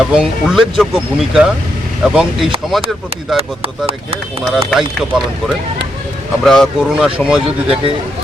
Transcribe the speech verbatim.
এবং উল্লেখযোগ্য ভূমিকা এবং এই সমাজের প্রতি দায়বদ্ধতা রেখে ওনারা দায়িত্ব পালন করেন। আমরা করোনার সময় যদি দেখে